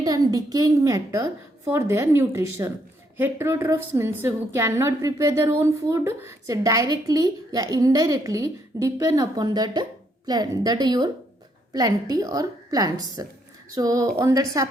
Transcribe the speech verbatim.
and decaying matter for their nutrition. Heterotrophs means who cannot prepare their own food, so directly or indirectly depend upon that plant, that your planty or plants. So on that